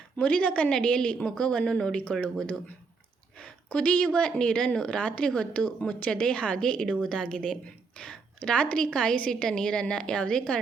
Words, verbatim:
ಮುರಿದ ಕನ್ನಡಿಯಲ್ಲಿ ಮುಖವನ್ನು ನೋಡಿಕೊಳ್ಳುವುದು. ಕುದಿಯುವ ನೀರನ್ನು ರಾತ್ರಿ ಹೊತ್ತು ಮುಚ್ಚದೆ ಹಾಗೆ ಇಡುವುದಾಗಿದೆ. ರಾತ್ರಿ ಕಾಯಿಸಿಟ್ಟ ನೀರನ್ನು ಯಾವುದೇ ಕಾರಣ